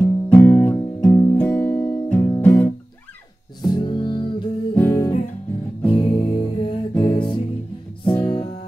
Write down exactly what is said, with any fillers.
(no speech)